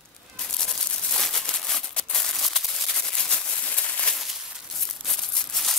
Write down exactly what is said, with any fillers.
(no speech)